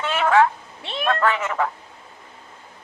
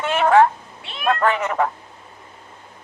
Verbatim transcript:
Di ba? Di ba?